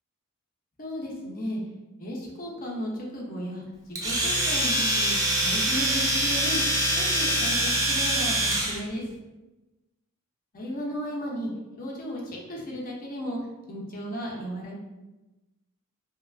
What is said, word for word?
そうですね。名刺交換の直後や自己紹介の時に軽く触れるなどと対応するのがおすすめです。会話の合間に表情をチェックするだけでも緊張が和ら